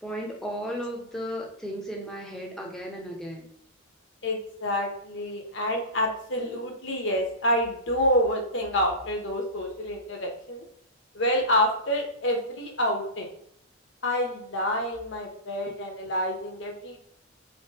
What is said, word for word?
point all of the things in my head again and again. Exactly, and absolutely yes. I do overthink after those social interactions. Well, after every outing, I lie in my bed analyzing every